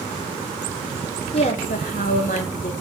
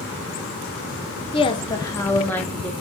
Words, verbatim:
Yes, but how am I to